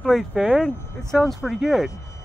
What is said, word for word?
Wait, fan, it sounds pretty good.